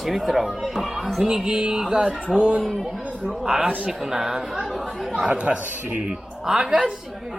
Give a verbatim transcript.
재밌더라고. 분위기가 좋은 아가씨구나. 아가씨. 아가씨.